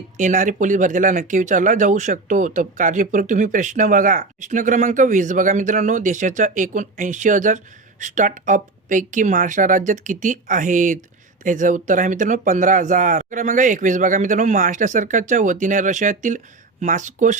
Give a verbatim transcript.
येणारी पोलीस भरतीला नक्की विचारला जाऊ शकतो. तर काळजीपूर्वक तुम्ही प्रश्न बघा. प्रश्न क्रमांक वीस बघा मित्रांनो, देशाच्या एकूण ऐंशी हजार स्टार्टअपपैकी महाराष्ट्र राज्यात किती आहेत? त्याचं उत्तर आहे मित्रांनो पंधरा हजार. क्रमांक एकवीस बघा मित्रांनो, महाराष्ट्र सरकारच्या वतीने रशियातील मॉस्को